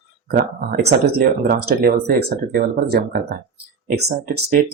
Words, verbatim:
Excited ground state level से excited level पर jump करता है। Excited state